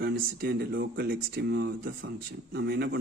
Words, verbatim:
Chronicity and local extrema of the function. நம்ம என்ன